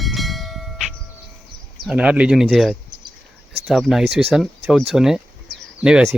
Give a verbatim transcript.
અને આટલી જૂની છે સ્થાપના ઈસવીસન ચૌદસો ને નેવ્યાસી